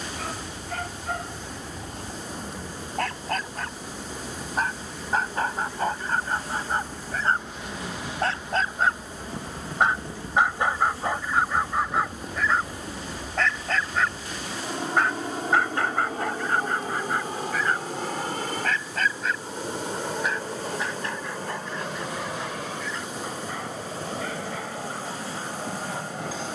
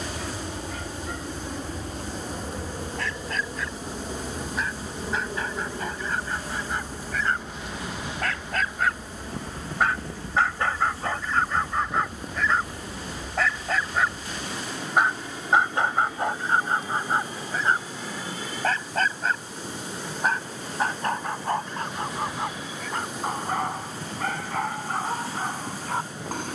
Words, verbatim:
(no speech)